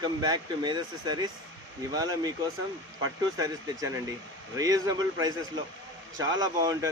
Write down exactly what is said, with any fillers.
Welcome back to మేధస్ saris. ఇవాళ మీకోసం పట్టు సారీస్ తెచ్చానండి. రీజనబుల్ ప్రైసెస్లో చాలా బాగుంటుంది.